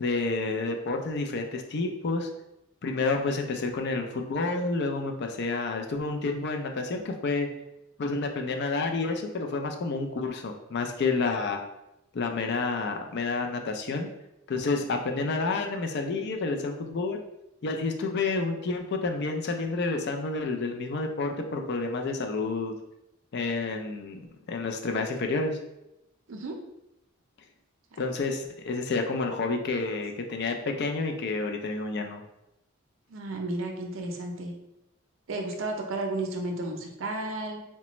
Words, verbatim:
de deportes de diferentes tipos. Primero, pues, empecé con el fútbol, luego me pasé a estuve un tiempo en natación, que fue, pues, donde aprendí a nadar y eso, pero fue más como un curso, más que la la mera mera natación. Entonces, aprendí a nadar, me salí, regresé al fútbol, y así estuve un tiempo también saliendo y regresando del del mismo deporte por problemas de salud en en las extremidades inferiores. Ujú. Entonces, ese sería como el hobby que que tenía de pequeño y que ahorita mismo ya no. Ah, mira qué interesante. ¿Te gustaba tocar algún instrumento musical?